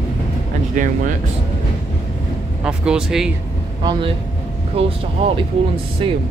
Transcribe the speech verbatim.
engineering works. Off goes he on the coast to Hartlepool and see him.